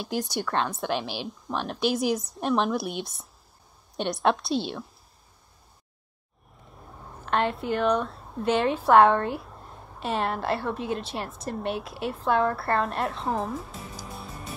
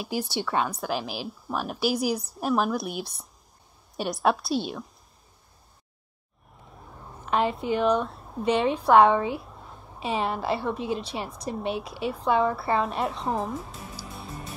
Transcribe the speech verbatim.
these two crowns that I made, one of daisies and one with leaves. It is up to you. I feel very flowery, and I hope you get a chance to make a flower crown at home.